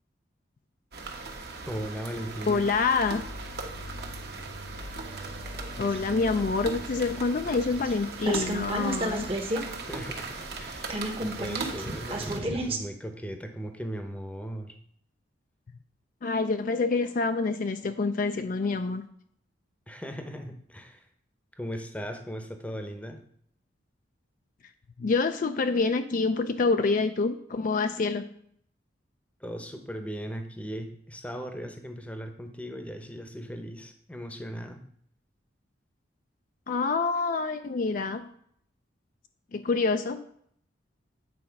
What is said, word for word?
Hola Valentina. Hola, hola mi amor, ¿desde cuándo me dices Las Valentina? campanas de l'església que han acompanyat els moviments. Muy coqueta, como que mi amor. Ay, yo pensé que ya estábamos en este punto de decirnos mi amor. ¿Cómo estás? ¿Cómo está todo, linda? Yo súper bien aquí, un poquito aburrida, ¿y tú? ¿Cómo va cielo? Todo súper bien aquí. Estaba aburrido hasta que empecé a hablar contigo y ya sí, ya estoy feliz, emocionado. Ay, mira, qué curioso.